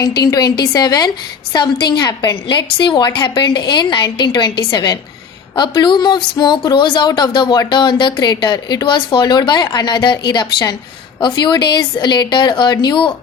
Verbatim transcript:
nineteen twenty-seven, something happened. Let's see what happened in nineteen twenty-seven. A plume of smoke rose out of the water on the crater. It was followed by another eruption. A few days later, a new